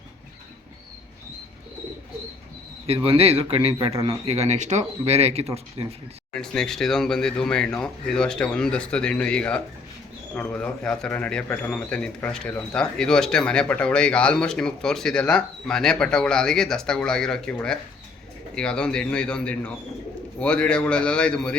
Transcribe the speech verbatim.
ಇದು ಬಂದು ಇದ್ರ ಕಣ್ಣಿನ ಪ್ಯಾಟ್ರನ್ನು. ಈಗ ನೆಕ್ಸ್ಟು ಬೇರೆ ಹಾಕಿ ತೋರಿಸ್ತೀನಿ ಫ್ರೆಂಡ್ಸ್. ಫ್ರೆಂಡ್ಸ್ ನೆಕ್ಸ್ಟ್ ಇದೊಂದು ಬಂದು ಧೂಮೆ ಹೆಣ್ಣು. ಇದು ಅಷ್ಟೇ ಒಂದು ಹಸ್ತದ ಹೆಣ್ಣು. ಈಗ ನೋಡ್ಬೋದು ಯಾವ ಥರ ನಡೆಯೋ ಪ್ಯಾಟ್ರನ್ನು ಮತ್ತು ನಿಂತ್ಕೊಳ್ಳೋ ಸ್ಟೈಲು ಅಂತ. ಇದು ಅಷ್ಟೇ ಮನೆ ಪಟ್ಟಗಳು. ಈಗ ಆಲ್ಮೋಸ್ಟ್ ನಿಮಗೆ ತೋರಿಸಿದೆಲ್ಲ ಮನೆ ಪಟ್ಟಗಳು ಅದಕ್ಕೆ ದಸ್ತಗಳಾಗಿರೋ ಅಕ್ಕಿಗಳೇ. ಈಗ ಅದೊಂದು ಹೆಣ್ಣು, ಇದೊಂದು ಹೆಣ್ಣು. ಓದ್ ವಿಡಿಯೋಗಳಲ್ಲೆಲ್ಲ ಇದು ಮರಿ